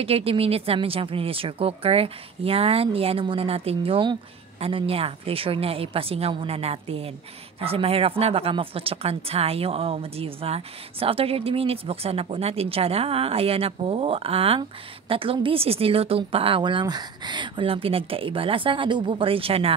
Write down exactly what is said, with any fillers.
thirty minutes namin siyang pressure cooker. Yan, iano muna natin yung ano niya, pressure niya, ipasingaw muna natin. Kasi mahirap na, baka mafutsukan tayo. Oh, diba? So, after thirty minutes, buksan na po natin. Tiyada, ayan na po ang tatlong bisis nilutong paa. Walang, walang pinagkaiba. Lasang adobo pa rin siya na